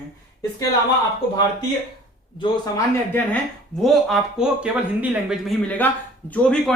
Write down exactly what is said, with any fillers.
इसके अलावा आपको भारतीय जो सामान्य अध्ययन है वो आपको केवल हिंदी लैंग्वेज में ही मिलेगा। जो भी